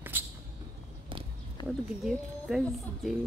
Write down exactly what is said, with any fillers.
Вот где-то здесь.